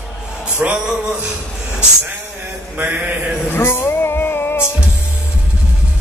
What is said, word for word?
From a sad man.